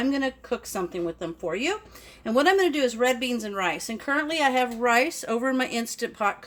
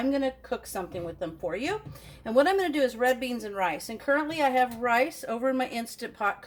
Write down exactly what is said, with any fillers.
I'm going to cook something with them for you. And what I'm going to do is red beans and rice. And currently I have rice over in my Instant Pot